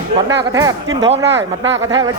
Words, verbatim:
หมัดหน้ากระแทกจิ้มท้องได้หมัดหน้ากระแทกแล้ว